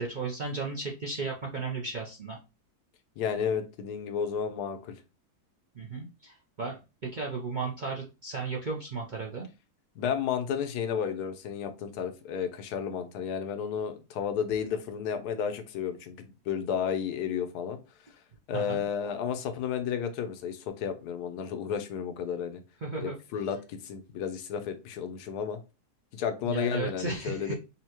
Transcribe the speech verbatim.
O yüzden canını çektiği şey yapmak önemli bir şey aslında. Yani evet, dediğin gibi o zaman makul. Hı hı. Bak, peki abi bu mantar sen yapıyor musun mantar evde? Ben mantarın şeyine bayılıyorum. Senin yaptığın tarif e, kaşarlı mantar. Yani ben onu tavada değil de fırında yapmayı daha çok seviyorum. Çünkü böyle daha iyi eriyor falan. Ee, Aha. Ama sapını ben direkt atıyorum mesela. Hiç sote yapmıyorum. Onlarla uğraşmıyorum o kadar hani. Direkt fırlat gitsin. Biraz israf etmiş olmuşum ama hiç aklıma da Yani gelmedi evet. hani şöyle bir.